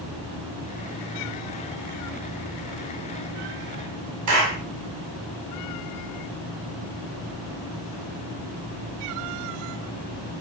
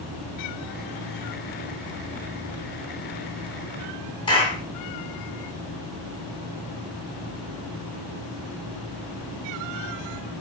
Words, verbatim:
(no speech)